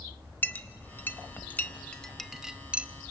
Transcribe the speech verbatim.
(no speech)